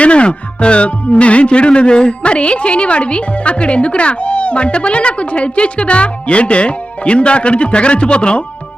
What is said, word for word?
నేనేం చేయడం లేదే. మరేం చేయని వాడివి అక్కడ ఎందుకురా? వంట పనులు నాకు కొంచెం హెల్ప్ చేయొచ్చు కదా. ఏంటే ఇందాక నుంచి తెగరెచ్చిపోతున్నావు?